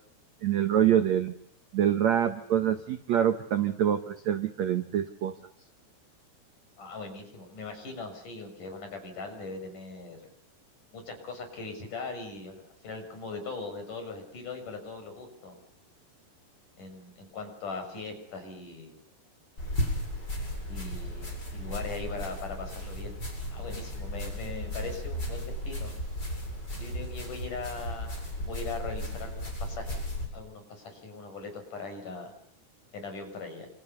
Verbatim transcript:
en el rollo del, del rap, cosas así, claro que también te va a ofrecer diferentes cosas. Ah, buenísimo. Me imagino, sí, que es una capital, debe tener muchas cosas que visitar y al final como de todo, de todos los estilos y para todos los gustos. En, en cuanto a fiestas y, y, y lugares ahí para, para pasarlo bien. Ah, buenísimo, me, me parece un buen destino. Yo creo que voy a ir a, voy a, ir a revisar algunos pasajes, algunos pasajes, unos boletos para ir a, en avión para allá.